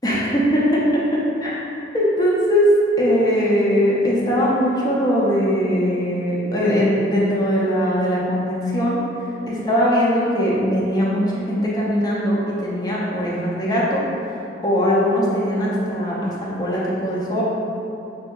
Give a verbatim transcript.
Entonces, eh, estaba mucho lo de, eh, en- dentro de la, de la convención, estaba viendo que venía mucha gente caminando y tenía orejas de gato, o algunos tenían hasta, hasta cola tipo de zorro.